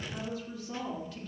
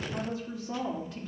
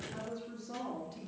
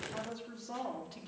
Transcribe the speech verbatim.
I was resolved to